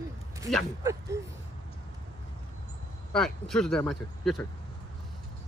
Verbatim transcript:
Yummy. All right, cheers to that. My turn. Your turn.